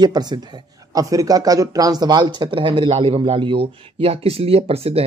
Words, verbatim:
ये प्रसिद्ध है। अफ्रीका का जो ट्रांसवाल क्षेत्र है मेरे लाल एवं लालियों, यह किस लिए प्रसिद्ध है?